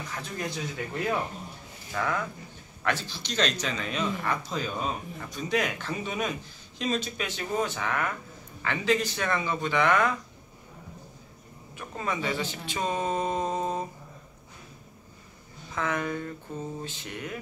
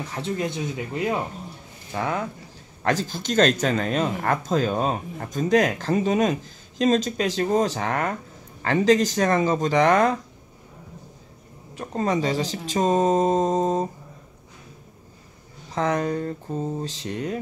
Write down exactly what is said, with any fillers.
가죽에 해줘야 되고요. 자, 아직 붓기가 있잖아요. 네. 아파요. 네. 아픈데 강도는 힘을 쭉 빼시고, 자, 안 되기 시작한 것보다 조금만 더 해서 십 초, 팔, 구, 십.